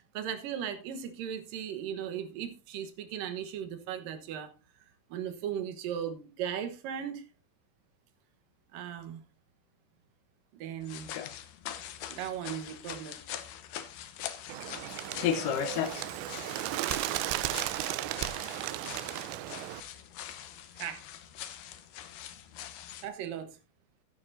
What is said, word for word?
Because I feel like insecurity, you know, if, if she's picking an issue with the fact that you are on the phone with your guy friend, um, then Yeah. that one is the problem. Take slower steps. Ah, that's a lot.